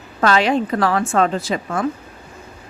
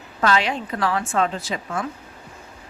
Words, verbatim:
పాయ ఇంకా నాన్స్ ఆర్డర్ చెప్పాం.